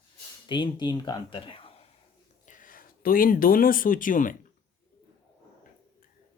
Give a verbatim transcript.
तीन तीन का अंतर है। तो इन दोनों सूचियों में